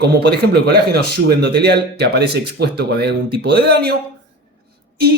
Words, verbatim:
como por ejemplo el colágeno subendotelial, que aparece expuesto cuando hay algún tipo de daño,